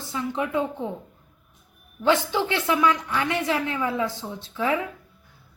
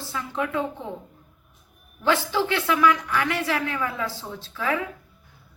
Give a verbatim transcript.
संकटों को वस्तु के समान आने जाने वाला सोचकर